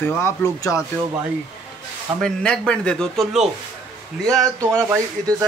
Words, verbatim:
तो आप लोग चाहते हो भाई हमें नेक बैंड दे दो, तो लो लिया है तुम्हारा भाई इतने